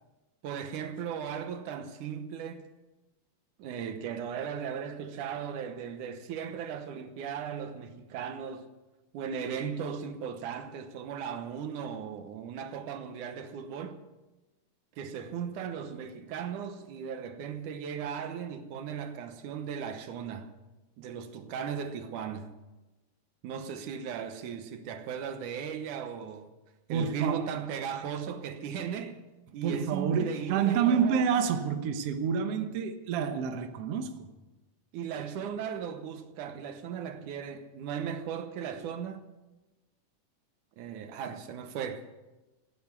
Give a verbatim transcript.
Por ejemplo, algo tan simple eh, que no debas de haber escuchado desde de, de siempre las Olimpiadas, los mexicanos, o en eventos importantes, Fórmula Uno o una Copa Mundial de Fútbol, que se juntan los mexicanos y de repente llega alguien y pone la canción de La Chona, de los Tucanes de Tijuana. No sé si, la- si, si te acuerdas de ella o el Por ritmo favor, tan pegajoso que tiene y por es favor, increíble cántame un cómo... pedazo porque seguramente la, la reconozco. Y la Chona lo busca, y la Chona la quiere. No hay mejor que la Chona. Eh, ay, se me fue.